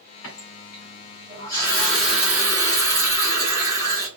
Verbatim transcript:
(no speech)